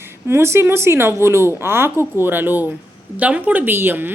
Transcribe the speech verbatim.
ముసిముసి నవ్వులు ఆకుకూరలు దంపుడు బియ్యం